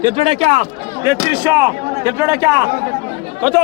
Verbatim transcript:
তেত্রিশ টাকা তেত্রিশশো তেত্রিশ টাকা কত